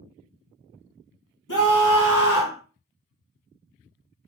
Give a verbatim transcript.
(no speech)